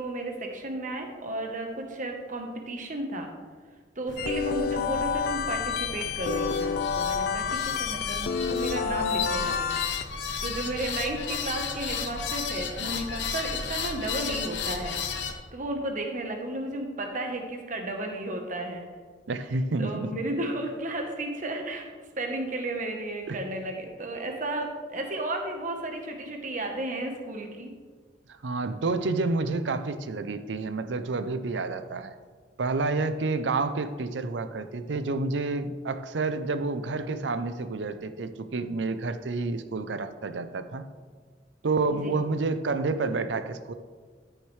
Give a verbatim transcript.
तो मेरे सेक्शन में आए और कुछ कंपटीशन था, तो उसके लिए वो मुझे बोल रहे थे तुम पार्टिसिपेट कर रही थी। तो मैंने कहा ठीक है सर मैं करूँगी, तो मेरा नाम लिखने लगे। तो जो मेरे नाइन्थ की क्लास के हेडमास्टर थे उन्होंने कहा सर इसका ना डबल ई होता है। तो वो उनको देखने लगे, बोले मुझे पता है कि इसका डबल ई होता है। तो मेरे दो क्लास टीचर स्पेलिंग के लिए मेरे लिए करने लगे। तो ऐसा ऐसी और भी बहुत सारी छोटी छोटी यादें हैं स्कूल की। हाँ, दो चीजें मुझे काफी अच्छी लगी थी, मतलब जो अभी भी याद आता है। पहला यह कि गांव के एक टीचर हुआ करते थे जो मुझे अक्सर जब वो घर के सामने से गुजरते थे, चूंकि मेरे घर से ही स्कूल का रास्ता जाता था, तो जी। वो मुझे कंधे पर बैठा के स्कूल